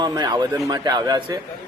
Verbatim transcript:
અમે આવેદન માટે આવ્યા છે